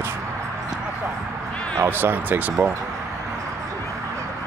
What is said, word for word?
Outside, takes the ball.